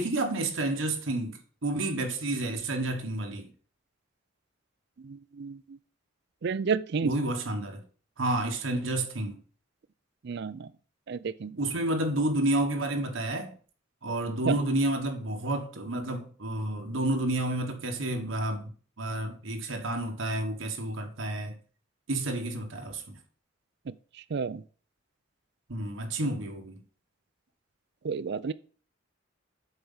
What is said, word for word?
देखिए आपने strangers thing, वो भी वेब सीरीज है स्ट्रेंजर थिंग वाली। स्ट्रेंजर वो भी थिंग्स। बहुत शानदार है। हाँ स्ट्रेंजर्स थिंग। ना ना, मैं देखेंगे। उसमें मतलब दो दुनियाओं के बारे में बताया है। और अच्छा। दोनों दुनिया मतलब बहुत मतलब अ, दोनों दुनियाओं में मतलब कैसे अ, अ, एक शैतान होता है वो कैसे वो करता है, इस तरीके से बताया उसमें। अच्छा, हम्म अच्छी मूवी है वो भी। कोई बात नहीं।